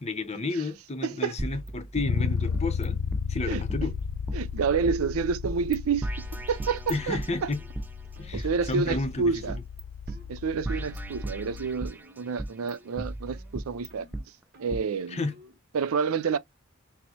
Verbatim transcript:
de que tu amigo tome decisiones por ti en vez de tu esposa si lo tomaste tú. Gabriel, está haciendo esto muy difícil. Eso hubiera sido una excusa. Eso hubiera sido una excusa. Hubiera sido una, una, una, una excusa muy fea. Eh, pero probablemente la